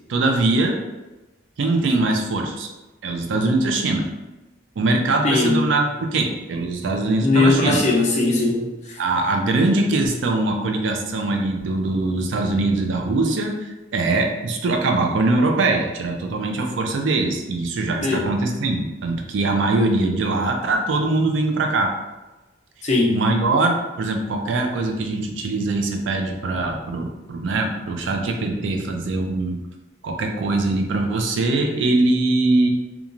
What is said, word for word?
Todavia, quem tem mais força? É os Estados Unidos e a China. O mercado vai ser dominado por quem? Pelos Estados Unidos e pela China. China. Sim, sim. A, a grande questão, a coligação ali do, do, dos Estados Unidos e da Rússia é acabar com a União Europeia, tirar totalmente a força deles. E isso já está acontecendo. Tanto que a maioria de lá tá todo mundo vindo para cá. Sim. O maior, por exemplo, qualquer coisa que a gente utiliza aí, você pede para o né, o chat G P T fazer um, qualquer coisa ali para você, ele